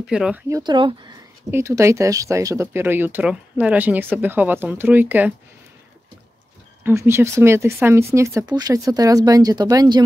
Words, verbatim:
Dopiero jutro i tutaj też zajrzę dopiero jutro. Na razie niech sobie chowa tą trójkę. Już mi się w sumie tych samic nie chce puszczać, co teraz będzie, to będzie.